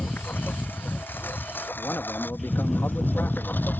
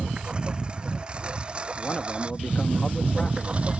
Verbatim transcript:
One of them will become public property.